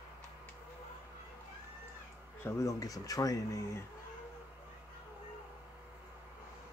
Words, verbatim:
So we're gonna get some training in.